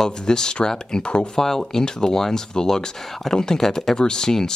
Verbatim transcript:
of this strap and profile into the lines of the lugs. I don't think I've ever seen